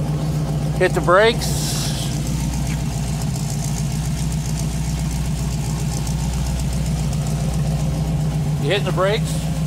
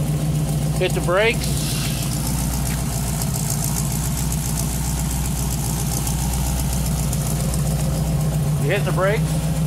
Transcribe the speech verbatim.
Hit the brakes. You hit the brakes.